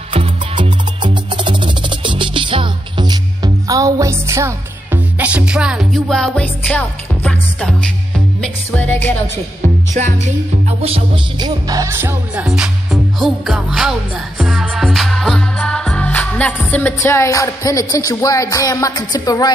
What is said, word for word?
Talking, always talking. That's your problem, you always talking. Rockstar, mixed with a ghetto chick. Try me, I wish I wish it would. Show love, who gon' hold us? Uh, not the cemetery or the penitentiary. Damn, my contemporary.